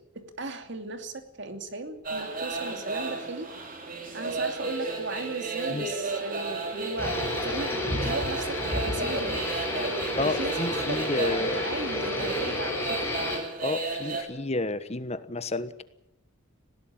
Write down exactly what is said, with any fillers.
تأهل نفسك كإنسان انك توصل لسلام داخلي. انا مش عارفه اقول لك هو عامل ازاي، بس يعني هو كانك بتدرب نفسك على انسان اه في في اه في في في م- مثل